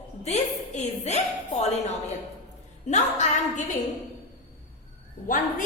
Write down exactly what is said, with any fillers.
This is a polynomial. Now I am giving one